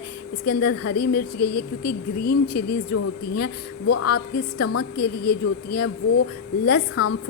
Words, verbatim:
इसके अंदर हरी मिर्च गई है, क्योंकि ग्रीन चिलीज़ जो होती हैं वो आपके स्टमक के लिए जो होती हैं वो लेस हार्मफुल